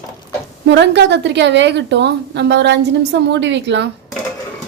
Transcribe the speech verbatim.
முருங்கைக்காய் கத்திரிக்காய் வேகட்டும். நம்ம ஒரு அஞ்சு நிமிஷம் மூடி வைக்கலாம்.